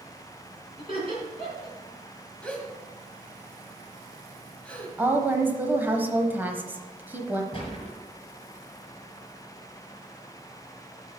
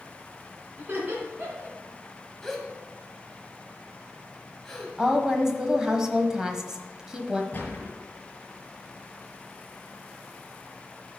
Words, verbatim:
All one's little household tasks keep one.